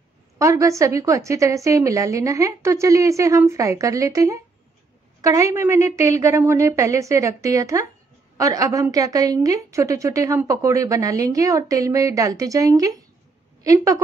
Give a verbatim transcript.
और बस सभी को अच्छी तरह से मिला लेना है। तो चलिए इसे हम फ्राई कर लेते हैं। कढ़ाई में मैंने तेल गरम होने पहले से रख दिया था और अब हम क्या करेंगे, छोटे छोटे हम पकोड़े बना लेंगे और तेल में डालते जाएंगे। इन पकोड़े